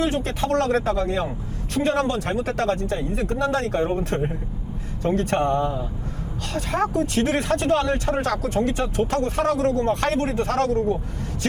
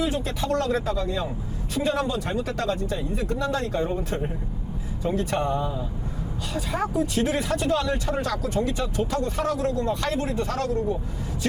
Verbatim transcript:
좋게 타보려고 그랬다가 그냥 충전 한번 잘못했다가 진짜 인생 끝난다니까 여러분들. 전기차 아, 자꾸 지들이 사지도 않을 차를 자꾸 전기차 좋다고 사라 그러고 막 하이브리드 사라 그러고